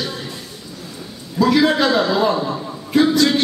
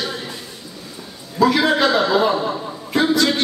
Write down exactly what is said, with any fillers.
Bugüne kadar olan tüm çekim